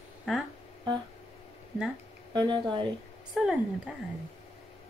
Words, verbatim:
A, A, Na, A Natale. Solo a Natale.